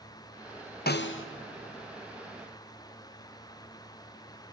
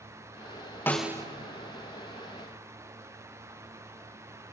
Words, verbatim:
(no speech)